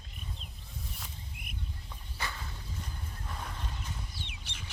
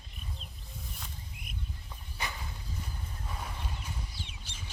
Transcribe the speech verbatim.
(no speech)